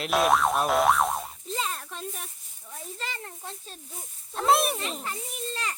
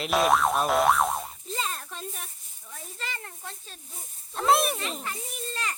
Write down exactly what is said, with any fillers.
இல்ல கொஞ்சம் இதான் கொஞ்சம்